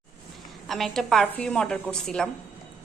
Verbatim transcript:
আমি একটা perfume order করছিলাম,